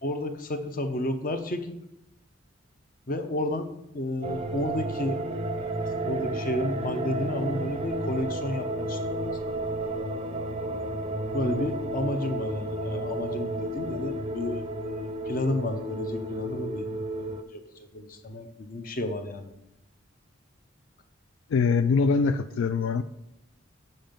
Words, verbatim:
Orada kısa kısa vloglar çekip ve oradan e, oradaki oradaki şeylerin kaydedini alıp böyle bir koleksiyon yapmak istiyorum mesela. Böyle bir amacım var yani. Yani amacım dediğim de bir e, planım var. Gelecek planım değil. Yapacak ve istemek dediğim bir şey var yani. Ee, buna ben de katılıyorum umarım.